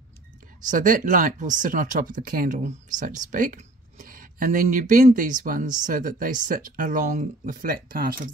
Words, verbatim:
So that light will sit on top of the candle, so to speak. And then you bend these ones so that they sit along the flat part of